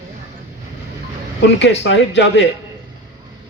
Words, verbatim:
उनके साहिबजादे